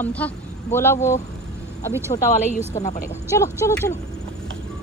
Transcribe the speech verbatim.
था, बोला वो अभी छोटा वाला ही यूज़ करना पड़ेगा। चलो चलो चलो।